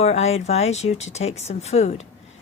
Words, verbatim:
Or I advise you to take some food.